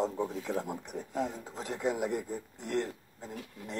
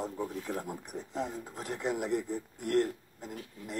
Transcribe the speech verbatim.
उनको बड़ी रहमत करे। तो मुझे कहने लगे कि ये मैंने नहीं